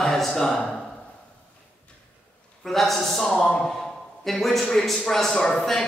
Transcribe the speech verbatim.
has done. For that's a song in which we express our thanks